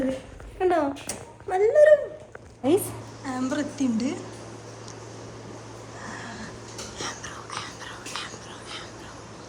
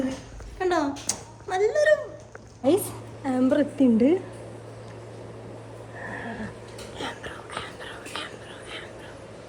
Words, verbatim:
കണ്ടോ നല്ലൊരു ice amber എത്തിണ്ട്.